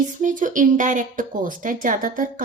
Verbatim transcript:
इसमें जो indirect cost है ज़्यादातर